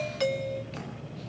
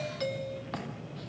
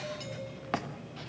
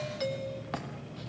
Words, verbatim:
(no speech)